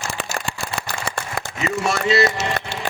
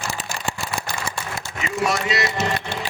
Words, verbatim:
You are